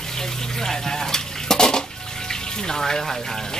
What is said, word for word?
去吃海苔啊？去哪来的海苔？